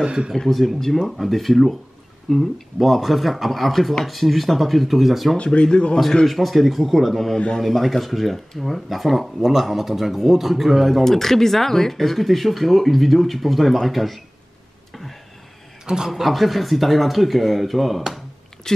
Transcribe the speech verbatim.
te proposer, moi. Dis-moi. Un défi lourd. Mmh. Bon, après, frère, après, il faudra que tu signes juste un papier d'autorisation. Tu les deux grands. Parce que je pense qu'il y a des crocos là dans, dans les marécages que j'ai. Ouais. La fois, on, voilà, on a entendu un gros truc ouais. euh, dans l'eau. Très bizarre, oui. Est-ce que t'es chaud, frérot, une vidéo où tu plonges dans les marécages? Contre quoi? Après, frère, si t'arrive un truc, euh, tu vois.